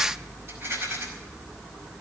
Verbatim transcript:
(no speech)